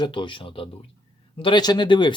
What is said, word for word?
вже точно дадуть. До речі, не дивився.